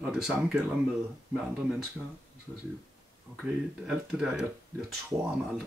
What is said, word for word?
Og det samme gælder med, med andre mennesker. Så jeg siger, okay, alt det der, jeg, jeg tror om